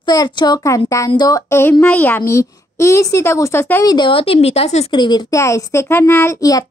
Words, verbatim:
Fercho cantando en Miami. Y si te gustó este video, te invito a suscribirte a este canal y a